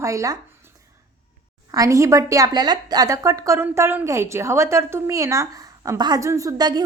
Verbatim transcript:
व्हायला. आणि ही भट्टी आपल्याला आता कट करून तळून घ्यायची. हवं तर तुम्ही आहे ना भाजून सुद्धा घेऊ